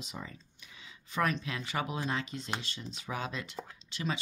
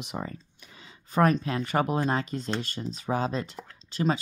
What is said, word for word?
sorry. Frying pan, trouble and accusations. Rabbit, too much